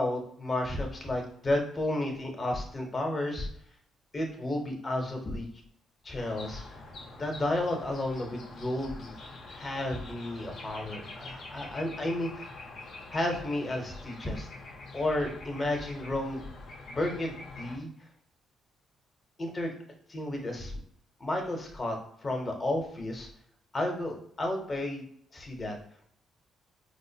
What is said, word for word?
out mashups like Deadpool meeting Austin Powers, it will be absolutely chills. That dialogue alone with Goldie have me a power. I, I, I mean, have me as stitches. Or imagine Ron Burgundy interacting with us, Michael Scott from The Office. I will, I will pay to see that.